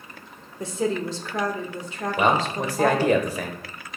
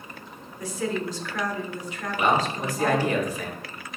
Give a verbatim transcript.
The city was crowded with travelers Well, from what's the all idea of over. the thing?